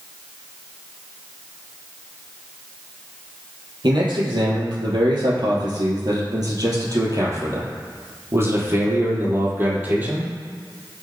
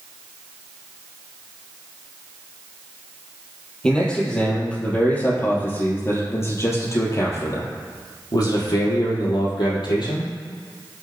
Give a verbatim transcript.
He next examined the various hypotheses that had been suggested to account for them. Was it a failure in the law of gravitation?